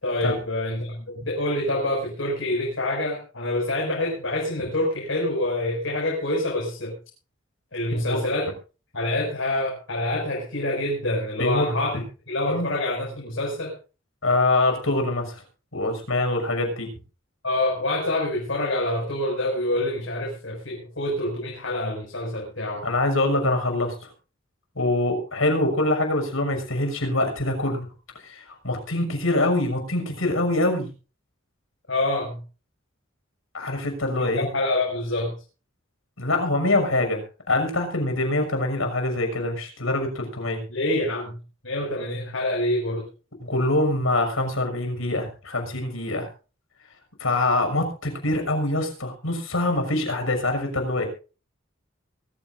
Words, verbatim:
طيب طب انت قول لي، طب بقى في التركي ليك في حاجه؟ انا ساعات بحس بحس ان التركي حلو وفي حاجات كويسه، بس بص، المسلسلات حلقاتها حلقاتها كتيره جدا، اللي هو انا بيموت. هقعد لو اتفرج على نفس المسلسل. آه، ارطغرل مثلا وعثمان والحاجات دي. اه، واحد صاحبي بيتفرج على ارطغرل ده بيقول لي مش عارف في فوق ثلاثمية حلقه المسلسل انا بتاعه. عايز اقول لك انا خلصته وحلو وكل حاجه، بس اللي هو ما يستاهلش الوقت ده كله. مطين كتير قوي، مطين كتير قوي قوي. اه، عارف انت اللي هو كان كام ايه؟ حلقه بقى بالظبط؟ لا هو مية وحاجه، اقل تحت ال مية وتمانين او حاجه زي كده، مش لدرجه تلتمية. ليه يا عم مية وتمانين حلقه ليه برضه؟ كلهم خمسة واربعين دقيقه، خمسين دقيقه. فمط كبير قوي يا اسطى، نص ساعه ما فيش احداث. عارف انت اللي هو ايه؟